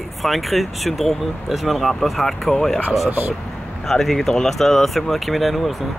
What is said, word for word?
Frankrig-syndromet. Altså man ramte os hardcore, og jeg har det så dårligt. Jeg har det virkelig dårligt. Der har stadig været fem hundrede kilometer endnu eller sådan noget.